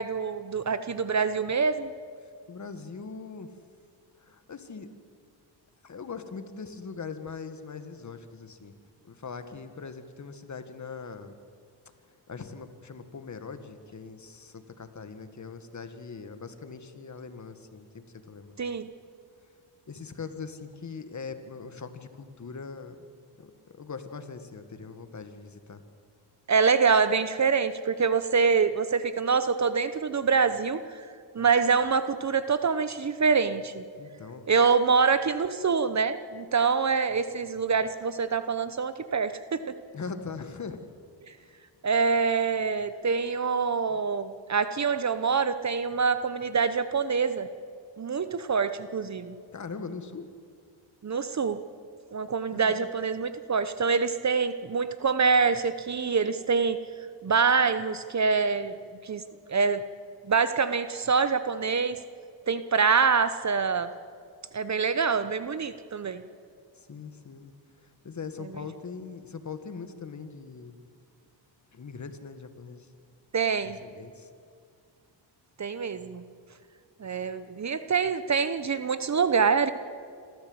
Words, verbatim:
do, do, aqui do Brasil mesmo? O Brasil, assim, eu gosto muito desses lugares mais, mais exóticos, assim. Vou falar que, por exemplo, tem uma cidade na, acho que se chama, chama Pomerode, que é em Santa Catarina, que é uma cidade basicamente alemã, assim, cem por cento alemã. Sim. Esses cantos, assim, que é um choque de cultura, eu, eu gosto bastante, assim, eu teria vontade de visitar. É legal, é bem diferente, porque você, você fica, nossa, eu tô dentro do Brasil, mas é uma cultura totalmente diferente. Então, Eu moro aqui no sul, né? Então, é, esses lugares que você tá falando são aqui perto. ah, tá. É, tenho, aqui onde eu moro tem uma comunidade japonesa, muito forte, inclusive, Caramba, no sul? no sul. Uma comunidade japonesa muito forte. Então, eles têm muito comércio aqui, eles têm bairros que é, que é basicamente só japonês, tem praça, é bem legal, é bem bonito também. Sim, sim. Pois é, São É bem Paulo tem, São Paulo tem muitos também de imigrantes, né, de japoneses, Tem, descendentes. tem mesmo. É, e tem, tem de muitos lugares.